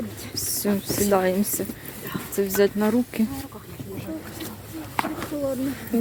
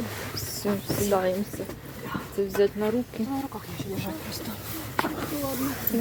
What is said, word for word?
Все, сідаємося. Це взяти на руки.